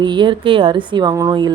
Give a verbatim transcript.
இயற்கை அரிசி வாங்கணும்.